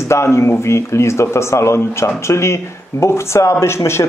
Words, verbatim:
zdani mówi list do Tesaloniczan, czyli Bóg chce, abyśmy się